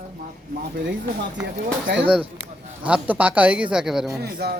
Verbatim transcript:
হাত তো পাকা হয়ে গেছে একেবারে মনে হয়।